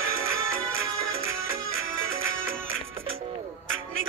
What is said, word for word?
(no speech)